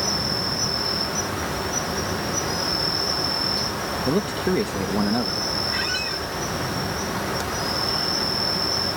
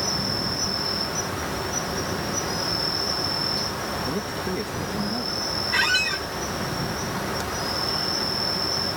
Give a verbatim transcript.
They looked curiously at one another.